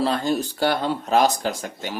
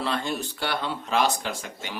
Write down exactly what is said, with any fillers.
ना ही उसका हम ह्रास कर सकते हैं।